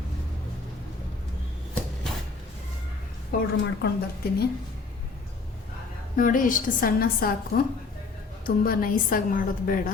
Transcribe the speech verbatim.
Powder ಮಾಡ್ಕೊಂಡು ಬರ್ತೀನಿ. ನೋಡಿ ಇಷ್ಟು ಸಣ್ಣ ಸಾಕು, ತುಂಬ ನೈಸಾಗಿ ಮಾಡೋದು ಬೇಡ.